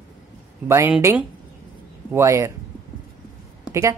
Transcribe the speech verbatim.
Binding wire, ठीक है।